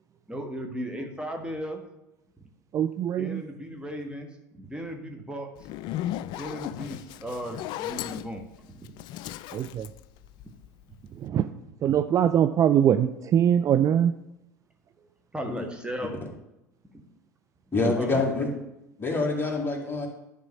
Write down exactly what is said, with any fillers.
No, it'll be the eighty-five Bears. oh two Ravens. Then it'll be the Ravens. Then it'll be the Bucks. Then it'll be uh the Boom. Okay. So no fly zone probably what, ten or nine? Probably like seven. Yeah, we got they already got them like uh